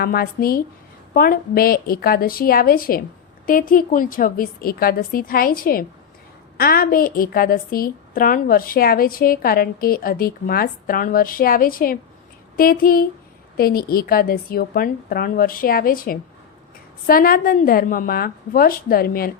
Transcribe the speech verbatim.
આ માસની પણ બે એકાદશી આવે છે, તેથી કુલ છવ્વીસ એકાદશી થાય છે। આ બે એકાદશી ત્રણ વર્ષે આવે છે, કારણ કે અધિક માસ ત્રણ વર્ષે આવે છે, તેથી તેની એકાદશીઓ પણ ત્રણ વર્ષે આવે છે। સનાતન ધર્મમાં વર્ષ દરમિયાન